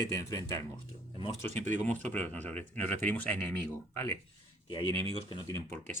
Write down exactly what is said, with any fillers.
te enfrenta al monstruo. El monstruo, siempre digo monstruo, pero nos, nos referimos a enemigo, ¿vale? Que hay enemigos que no tienen por qué ser